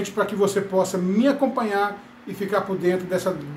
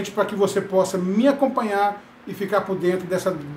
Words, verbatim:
para que você possa me acompanhar e ficar por dentro dessa